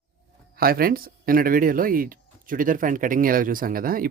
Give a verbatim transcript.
Hi friends, నిన్నటి వీడియోలో ఈ చుడిదార్ ప్యాంట్ కటింగ్ ఎలా చూసాం కదా.